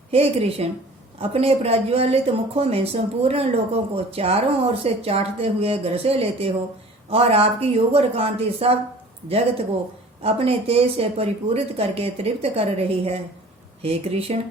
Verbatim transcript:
हे कृष्ण, अपने प्रज्वलित मुखों में संपूर्ण लोगों को चारों ओर से चाटते हुए ग्रसे लेते हो और आपकी योगर कांति सब जगत को अपने तेज से परिपूरित करके तृप्त कर रही है। हे कृष्ण,